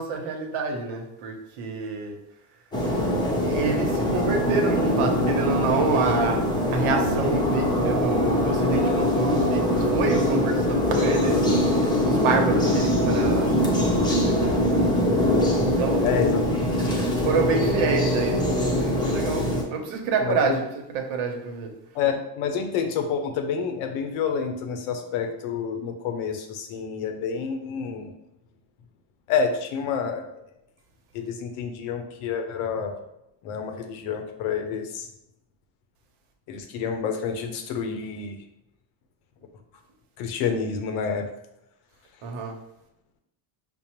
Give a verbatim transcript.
nossa realidade, né? Porque eles se converteram de fato, querendo ou não, a, a reação do Ocidente aos deles foi conversando com eles, os bárbaros deles para. Então, é, foram bem fiéis aí. Legal. Eu preciso criar coragem, preciso criar coragem para ver. É, mas eu entendo seu ponto, é bem, é bem violento nesse aspecto no começo, assim, é bem. É, tinha uma. Eles entendiam que era, né, uma religião que para eles. Eles queriam basicamente destruir o cristianismo na época. Aham.